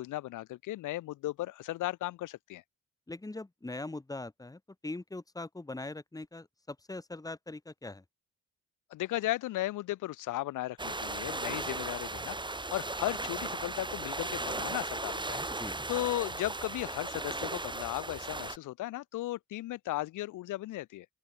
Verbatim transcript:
योजना बना करके नए मुद्दों पर असरदार काम कर सकती हैं। लेकिन जब नया मुद्दा आता है तो टीम के उत्साह को बनाए रखने का सबसे असरदार तरीका क्या है? देखा जाए तो नए मुद्दे पर उत्साह बनाए रखने के लिए नई जिम्मेदारी देना और हर छोटी सफलता को मिलकर के मनाना असरदार होता है। जी। तो जब कभी हर सदस्य को बदलाव का हिस्सा महसूस होता है ना, तो टीम में ताजगी और ऊर्जा बनी रहती है।